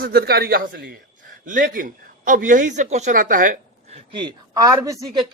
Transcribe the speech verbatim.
जानकारी यहाँ से ली है। लेकिन अब यही से क्वेश्चन आता है कि आरबीसी के